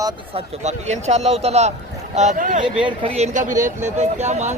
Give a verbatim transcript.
बात सच हो। बाकी इंशाअल्लाह ताला ये भेड़ खड़ी है, इनका भी रेट लेते हैं। क्या मांग